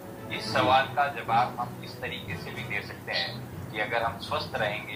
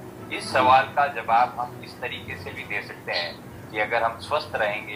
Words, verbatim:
इस सवाल का जवाब हम इस तरीके से भी दे सकते हैं कि अगर हम स्वस्थ रहेंगे